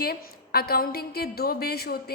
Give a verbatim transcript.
accounting के दो base होते